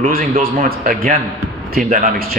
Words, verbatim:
Losing those moments, again, team dynamics change.